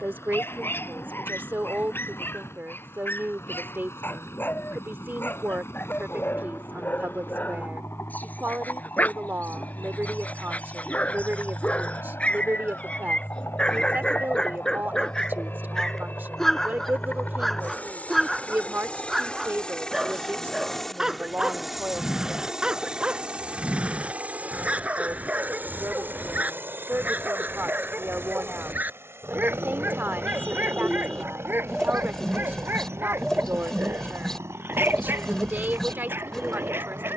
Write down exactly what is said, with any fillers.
Those great principles, which are so old for the thinker, so new for the statesman, could be seen at work in perfect peace on the public square. Equality before the law, liberty of conscience, liberty of speech, liberty of the press, the accessibility of all aptitudes to all functions. What a good little king was he! We have marched peace-favored, we have reached the evening of a long and toilsome day. Oh, Robespierre, third reformed heart, we are worn out. But at the same time, certain facts arise, compel recognition, knock at the doors of return. These are the day of which I speak in my interest.